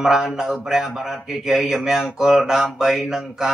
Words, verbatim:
Mran នៅព្រះបរតជាជ័យមង្គលដើម្បីនឹង